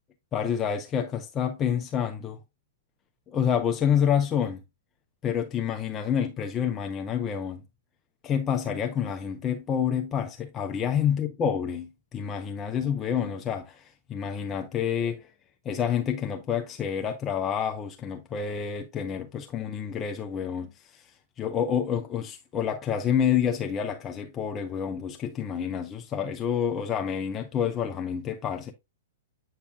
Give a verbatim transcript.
Parce, sabes que acá estaba pensando, o sea, vos tenés razón, pero te imaginas en el precio del mañana, weón. ¿Qué pasaría con la gente pobre, parce? ¿Habría gente pobre? ¿Te imaginas eso, weón? O sea, imagínate esa gente que no puede acceder a trabajos, que no puede tener pues como un ingreso, weón. Yo, o, o, o, o s- o la clase media sería la clase pobre, weón. ¿Vos qué te imaginas? Eso, está- eso, o sea, me vino todo eso a la mente, parce.